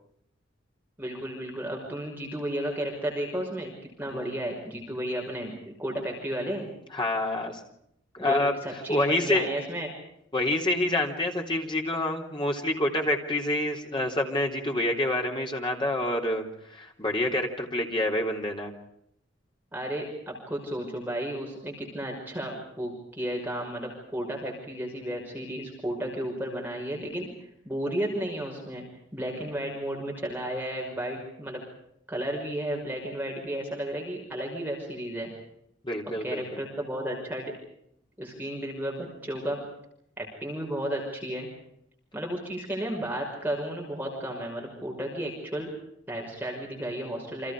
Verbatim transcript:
बिल्कुल बिल्कुल। अब तुम जीतू भैया का कैरेक्टर देखा उसमें, कितना बढ़िया है जीतू भैया अपने कोटा फैक्ट्री वाले। हाँ। वो अ, सचिव वहीं बन के से आए हैं इसमें। वहीं से ही जानते हैं सचिव जी को हम, मोस्टली कोटा फैक्ट्री से ही अ, सबने जीतू भैया के बारे में ही सुना था। और बढ़िया कैरेक्टर प्ले किया है भाई बंदे ने। अरे अब खुद सोचो भाई, उसने कितना अच्छा वो किया है काम, मतलब कोटा फैक्ट्री जैसी वेब सीरीज कोटा के ऊपर बनाई है, लेकिन बोरियत नहीं है उसमें। ब्लैक एंड वाइट मोड में चलाया है, वाइट मतलब कलर भी है, ब्लैक एंड वाइट भी है, ऐसा लग रहा है कि अलग ही वेब सीरीज है। और बिल्कुल कैरेक्टर बिल्कुल। उसका बहुत अच्छा, स्क्रीन पे भी बच्चों का एक्टिंग भी बहुत अच्छी है। मतलब उस चीज़ के लिए हम बात करूँ ना बहुत कम है, मतलब कोटा की एक्चुअल लाइफस्टाइल भी दिखाई है, हॉस्टल लाइफ